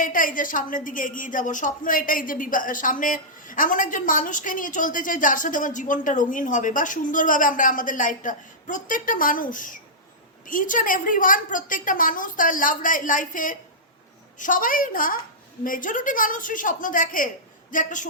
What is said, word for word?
এটাই যে সামনের দিকে এগিয়ে যাব, স্বপ্ন এটাই যে সামনে এমন একজন মানুষকে নিয়ে চলতে চাই যার সাথে আমার জীবনটা রঙিন হবে বা সুন্দরভাবে আমরা আমাদের লাইফটা, প্রত্যেকটা মানুষ, ইচ অ্যান্ড এভরি ওয়ান, প্রত্যেকটা মানুষ তার লাভ লাইফে, সবাই না, মেজরিটি মানুষই স্বপ্ন দেখে যে একটা